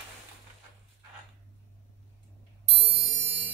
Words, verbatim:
(no speech)